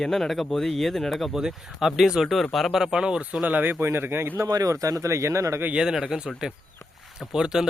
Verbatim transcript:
என்ன நடக்க போகுது, ஏது நடக்க போகுது அப்படின்னு சொல்லிட்டு ஒரு பரபரப்பான ஒரு சூழலாகவே போயின்னு இருக்கேன். இந்த மாதிரி ஒரு தருணத்தில் என்ன நடக்கும், ஏது நடக்குன்னு சொல்லிட்டு பொறுத்து வந்து